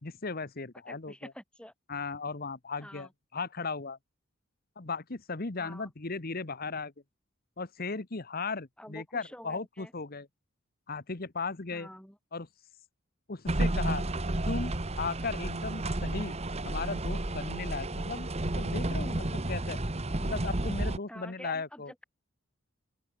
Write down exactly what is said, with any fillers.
जिससे वह शेर घायल हो पटक गया। दिया, अच्छा। हाँ, और वहां भाग गया, हाँ। भाग खड़ा हुआ। अब बाकी सभी जानवर हाँ। धीरे धीरे बाहर आ गए और शेर की हार अब वो लेकर खुश हो बहुत खुश गए। हो गए। हाथी के पास गए हाँ। और उस, उससे कहा, तुम आकर एकदम सही हमारा दोस्त बनने लायक हो। मतलब तुम देख रहे हो मतलब कैसे, मतलब अब तुम मेरे दोस्त हाँ बनने कि अब लायक अब हो। जब